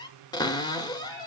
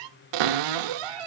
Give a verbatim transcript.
(no speech)